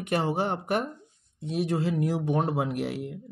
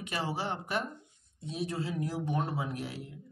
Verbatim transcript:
क्या होगा आपका, ये जो है न्यू बॉन्ड बन गया, ये